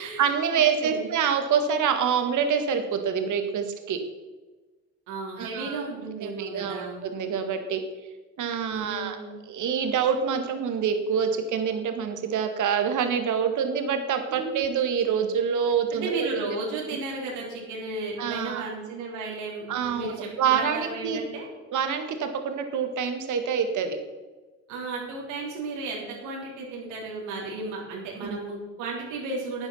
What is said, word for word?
అన్నీ వేసేస్తే ఆహ్, ఒక్కోసారి ఆమ్లెటే సరిపోతది బ్రేక్‌ఫాస్ట్‌కి. ఆ! ఆ! హెవీగా ఉంటుందేమో హెవీగా గదా! ఉంటుంది గాబట్టి. ఆహ్, హ్మ్. ఈ డౌట్ మాత్రం ఉంది. ఎక్కువ చికెన్ తింటే మంచిదా? కాదా? అనే డౌట్ ఉంది. బట్ తప్పట్లేదు. ఈ రోజుల్లో అంటే మీరు తొందరగా రోజు తినాలి. తినరు గదా! చికెను ఎప్పుడైనా ఆ! వన్స్ ఇన్ ఎ వైల్ ఏం ఇప్పుడు మీరు అవును. చెప్పిన ప్రకారం వారానికి, ఏంటంటే వారానికి తప్పకుండా టూ టైమ్స్ అయితే అయితది. ఆ! టూ టైమ్స్ మీరు ఎంత క్వాంటిటీ తింటారు? మరి మ అంటే హ్మ్. మనం క్వాంటిటీ బేస్ గూడా